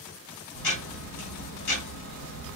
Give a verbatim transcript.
(no speech)